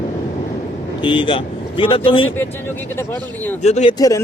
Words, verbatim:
ਠੀਕ ਆ ਵੀ ਤਾਂ ਤੁਸੀਂ ਵੇਚਣ ਜੋਗੀ ਕਿਤੇ ਫੜ ਹੁੰਦੀਆਂ ਜੇ ਤੁਸੀਂ ਇੱਥੇ